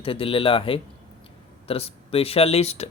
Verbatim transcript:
इथे दिलेला आहे. तर स्पेशालिस्ट